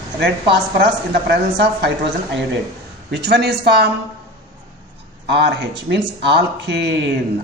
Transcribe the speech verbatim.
red phosphorus in the presence of hydrogen iodide. Which one is formed? R H means alkane.